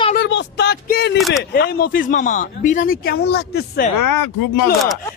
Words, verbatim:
চালের বস্তা কে নিবে? এই মফিজ মামা, বিরিয়ানি কেমন লাগতেছে? হ্যাঁ, খুব মজা।